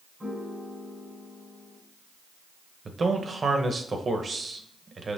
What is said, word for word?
But don't harness the horse. It has